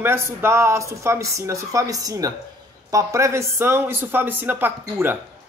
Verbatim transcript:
Começo a dar a sulfamicina, sulfamicina para prevenção e sulfamicina para cura.